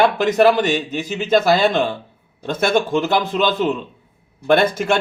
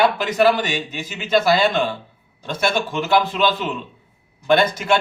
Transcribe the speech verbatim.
या परिसरामध्ये जेसीबीच्या सहाय्यानं रस्त्याचं खोदकाम सुरू असून बऱ्याच ठिकाणी